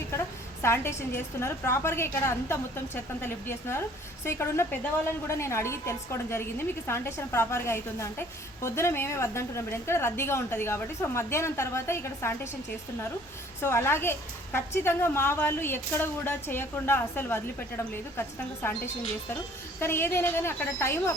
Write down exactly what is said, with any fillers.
ఇక్కడ శానిటేషన్ చేస్తున్నారు ప్రాపర్గా. ఇక్కడ అంతా మొత్తం చెత్త అంతా లిఫ్ట్ చేస్తున్నారు. సో ఇక్కడ ఉన్న పెద్దవాళ్ళని కూడా నేను అడిగి తెలుసుకోవడం జరిగింది, మీకు శానిటేషన్ ప్రాపర్గా అవుతుందా అంటే పొద్దున మేమే వద్దంటున్నాం మేడం, ఇక్కడ రద్దీగా ఉంటుంది కాబట్టి. సో మధ్యాహ్నం తర్వాత ఇక్కడ శానిటేషన్ చేస్తున్నారు. సో అలాగే ఖచ్చితంగా మా వాళ్ళు ఎక్కడ కూడా చేయకుండా అసలు వదిలిపెట్టడం లేదు, ఖచ్చితంగా శానిటేషన్ చేస్తారు. కానీ ఏదైనా కానీ అక్కడ టైం